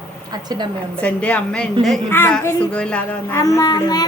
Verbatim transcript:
അച്ഛൻ്റെ അമ്മയുണ്ട്. അച്ഛൻ്റെ അമ്മയുണ്ട്. ഇപ്പം സുഖമില്ലാതെ വന്ന